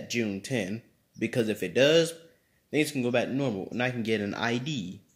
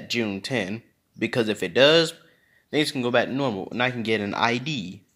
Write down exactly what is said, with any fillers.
June tenth, because if it does, things can go back to normal, and I can get an I D